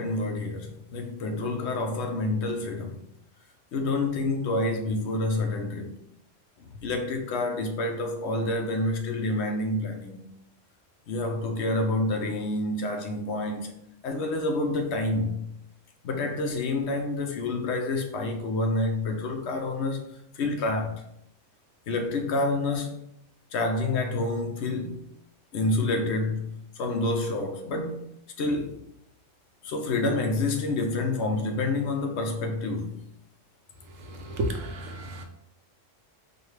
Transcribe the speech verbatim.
word here. Like petrol car offer mental freedom. You don't think twice before a sudden trip. Electric car, despite of all their benefits, still demanding planning. You have to care about the range, charging points, as well as about the time. But at the same time, the fuel prices spike overnight. Petrol car owners feel trapped. Electric car owners charging at home feel insulated from those shocks. But still, so freedom exists in different forms depending on the perspective.